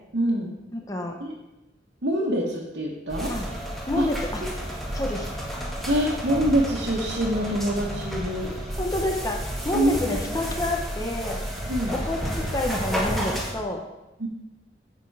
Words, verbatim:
うん。なんか、紋別って言った？紋別、あ、そうです。え、紋別出身の友達いる。本当ですか？紋別にふたつあって、オホーツク海の方の紋別と、